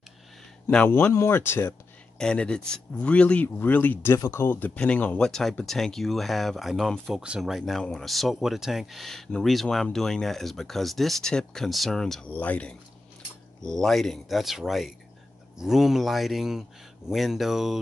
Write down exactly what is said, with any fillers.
Now, one more tip, and it, it's really, really difficult depending on what type of tank you have. I know I'm focusing right now on a saltwater tank, and the reason why I'm doing that is because this tip concerns lighting. Lighting, that's right. Room lighting, windows,